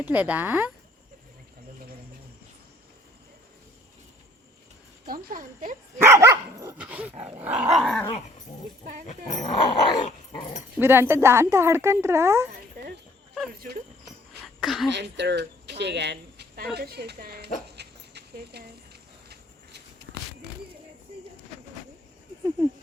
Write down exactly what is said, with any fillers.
లేదా మీరంటే దాంతో ఆడకంటారా?